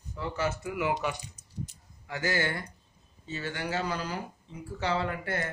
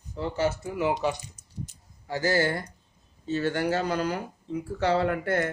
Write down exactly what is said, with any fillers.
So cost no cost. అదే ఈ విధంగా మనము ఇంకు కావాలంటే